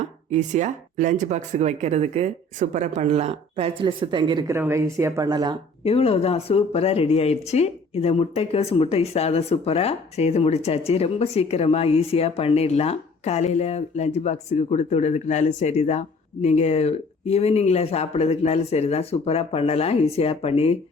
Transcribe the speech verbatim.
ஈஸியாக லஞ்ச் பாக்ஸுக்கு வைக்கிறதுக்கு சூப்பராக பண்ணலாம். பேச்சுலர்ஸ் தங்கி இருக்கிறவங்க ஈஸியாக பண்ணலாம். இவ்வளவுதான், சூப்பராக ரெடி ஆயிடுச்சு. இந்த முட்டைக்கோஸ் முட்டை சாதம் சூப்பராக செய்து முடிச்சாச்சு. ரொம்ப சீக்கிரமாக ஈஸியாக பண்ணிடலாம். காலையில் லஞ்ச் பாக்ஸுக்கு கொடுத்து விடுறதுக்குனாலும் சரி தான், நீங்கள் ஈவினிங்கில் சாப்பிட்றதுக்குனாலும் சரி தான், சூப்பராக பண்ணலாம். ஈஸியாக பண்ணி